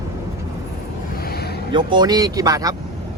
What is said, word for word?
โยโกนี่กี่บาทครับ